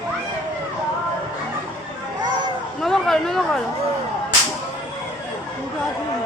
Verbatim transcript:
নমো করো নমো করো